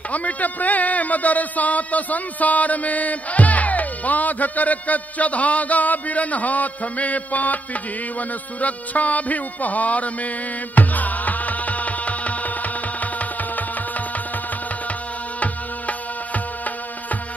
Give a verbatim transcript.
अमिट प्रेम दरसात संसार में, बांध कर कच्चा धागा बिरन हाथ में, पात जीवन सुरक्षा भी उपहार में।